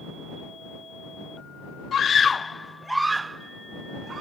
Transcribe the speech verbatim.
(no speech)